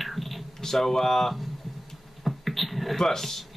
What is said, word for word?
So, uh, Bus.